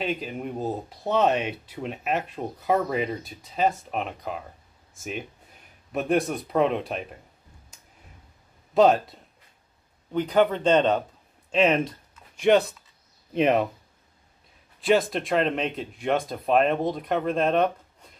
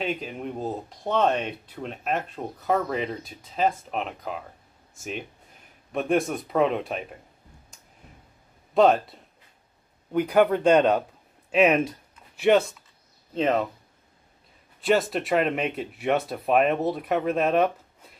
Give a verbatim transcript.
take and we will apply to an actual carburetor to test on a car. See? But this is prototyping. But we covered that up, and just, you know, just to try to make it justifiable to cover that up,